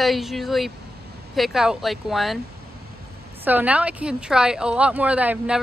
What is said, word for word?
I usually pick out like one. So now I can try a lot more that I've never